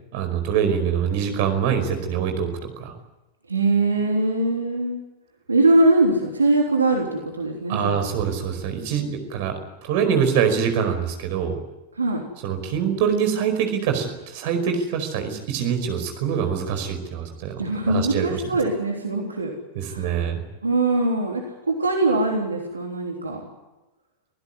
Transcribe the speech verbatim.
あの、トレーニングのにじかんまえにセットに置いておくとか。へえ。いろいろあるんですか？制約があるってことですね、じゃああ、そうですそうです。いちからトレーニング自体はいちじかんなんですけど、はい。その筋トレに最適化し最適化したいいちにちを作るのが難しいっていうのがちょっとああ、正しいやりかもしれないです。難しそうですね、すごく。ですね。うーん。え、他にはあるんですか？何か。